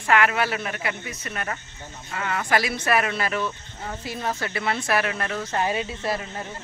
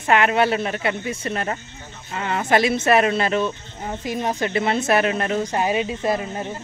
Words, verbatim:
Sir వాళ్ళు ఉన్నారు, కనిపిస్తున్నారా? Salim sir ఉన్నారు, శ్రీనివాస్ ఒడ్డిమన్ సార్ ఉన్నారు, సాయిరెడ్డి సార్ ఉన్నారు.